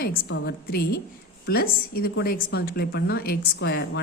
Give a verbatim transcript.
x power three plus இது கூட x multiply பண்ணா x square one